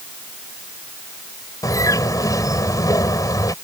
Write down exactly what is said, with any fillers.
(no speech)